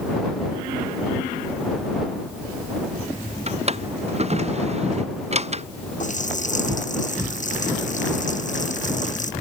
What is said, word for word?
(no speech)